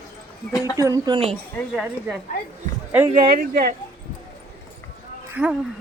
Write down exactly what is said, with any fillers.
দুই টুনটুনি এই যায় এই যায় এই যায় এই যায়